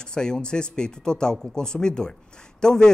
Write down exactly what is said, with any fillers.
Isso aí é um desrespeito total com o consumidor. Então, veja,